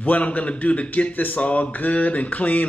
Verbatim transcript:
what I'm gonna do to get this all good and clean